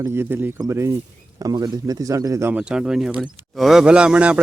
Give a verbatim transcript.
લીધેલી ખબર એની આમાં કદાચ નથી ચાંટેલી તો આમાં ચાંટવાની આપણે. તો હવે ભલા મને આપણે